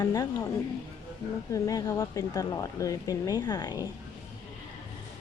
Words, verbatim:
แล้วเขาเมื่อคืนแม่เขาว่าเป็นตลอดเลยเป็นไม่หาย